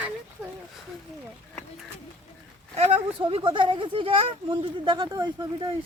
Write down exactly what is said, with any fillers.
এ বাবু ছবি কোথায় রেখেছিস রে? মন্দির দেখাতো ওই ছবিটা